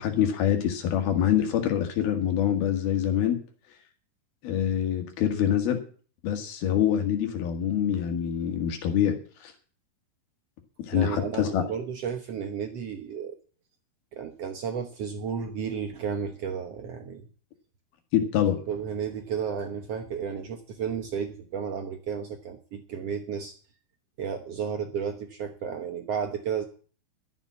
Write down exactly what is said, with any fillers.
حاجني في حياتي الصراحة، مع إن الفترة الأخيرة الموضوع مبقاش زي زمان. آه، الكيرف نزل، بس هو هنيدي في العموم يعني مش طبيعي. يعني يعني حتى انا سع... برضو شايف ان هنيدي كان كان سبب في ظهور جيل كامل كده يعني. أكيد طبعا. بسبب هنيدي كده يعني، فاكر يعني شفت فيلم صعيدي في الجامعة الأمريكية مثلا، كان فيه كمية ناس هي ظهرت دلوقتي بشكل يعني، يعني بعد كده